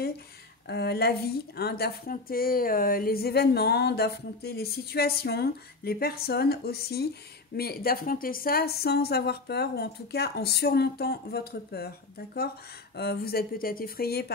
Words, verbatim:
euh, la vie, hein, d'affronter euh, les événements, d'affronter les situations, les personnes aussi, mais d'affronter ça sans avoir peur, ou en tout cas en surmontant votre peur, d'accord? euh, Vous êtes peut-être effrayé par